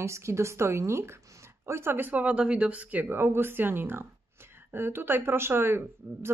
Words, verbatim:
dostojnik ojca Wiesława Dawidowskiego, Augustyanina. Tutaj proszę